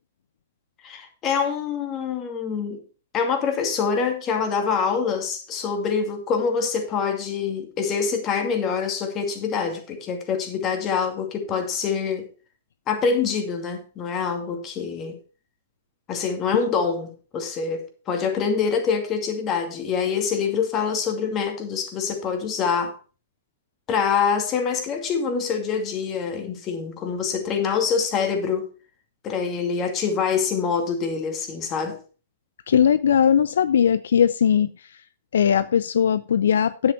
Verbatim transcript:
É um é uma professora que ela dava aulas sobre vo como você pode exercitar melhor a sua criatividade, porque a criatividade é algo que pode ser aprendido, né, não é algo que assim, não é um dom, você pode aprender a ter a criatividade. E aí esse livro fala sobre métodos que você pode usar para ser mais criativo no seu dia a dia, enfim, como você treinar o seu cérebro para ele ativar esse modo dele, assim, sabe? Que legal, eu não sabia que assim, eh, a pessoa podia